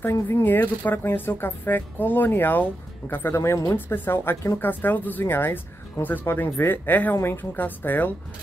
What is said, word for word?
Está em Vinhedo para conhecer o Café Colonial, um café da manhã muito especial aqui no Castelo dos Vinhais. Como vocês podem ver, é realmente um castelo.